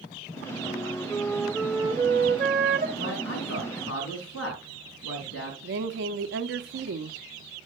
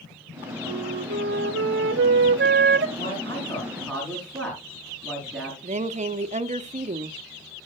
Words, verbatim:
Then came the underfeeding.